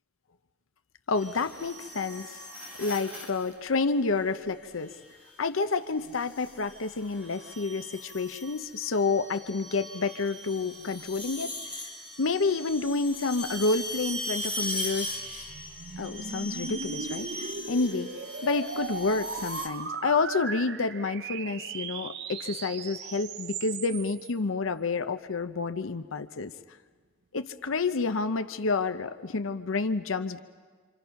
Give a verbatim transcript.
Oh, that makes sense. Like uh, training your reflexes. I guess I can start by practicing in less serious situations so I can get better to controlling it. Maybe even doing some role play in front of a mirrors. Oh, sounds ridiculous, right? Anyway, but it could work sometimes. I also read that mindfulness, you know, exercises help because they make you more aware of your body impulses. It's crazy how much your, you know, brain jumps